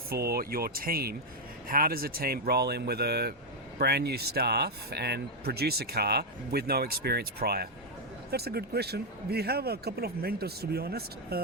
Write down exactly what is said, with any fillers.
for your team. How does a team roll in with a brand new staff and produce a car with no experience prior? That's a good question. We have a couple of mentors, to be honest. Uh,